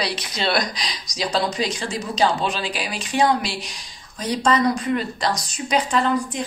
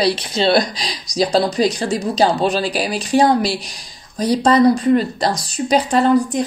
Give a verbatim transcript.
à écrire, euh, je veux dire pas non plus à écrire des bouquins, bon j'en ai quand même écrit un, mais vous voyez pas non plus le, un super talent littéraire.